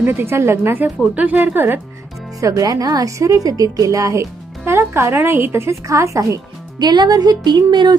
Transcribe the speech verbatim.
तिच्या लग्नाचे photo share करत सगळ्यांना आश्चर्यचकित केलं आहे. त्याला कारणही तसेच खास आहे. गेल्या वर्षी तीन मे रोजी